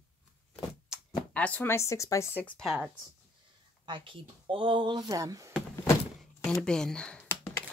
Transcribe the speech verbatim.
As for my six by six pads, I keep all of them in a bin.